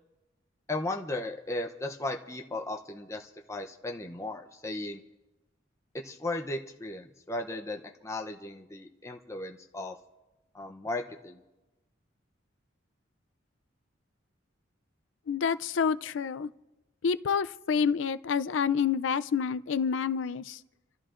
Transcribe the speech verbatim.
I wonder if that's why people often justify spending more, saying it's for the experience rather than acknowledging the influence of um, marketing. That's so true. People frame it as an investment in memories,